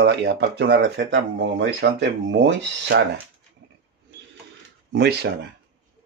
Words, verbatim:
Y aparte una receta, como he dicho antes, muy sana. Muy sana.